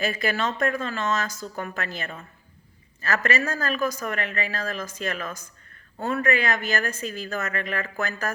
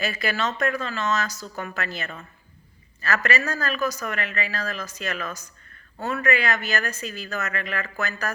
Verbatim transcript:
el que no perdonó a su compañero. Aprendan algo sobre el reino de los cielos. Un rey había decidido arreglar cuentas